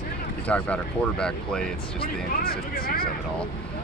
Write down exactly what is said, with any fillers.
you talk about our quarterback play, it's just the inconsistencies of it all.